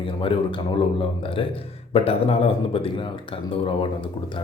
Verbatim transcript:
அப்படிங்கிற மாதிரி ஒரு கனவுல உள்ளே வந்தார். பட் அதனால் வந்து பார்த்திங்கன்னா அவருக்கு அந்த ஒரு அவார்டு வந்து கொடுத்தாங்க.